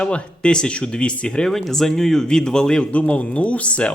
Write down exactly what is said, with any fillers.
тисячу двісті гривень, за нього відвалив, думав, ну все.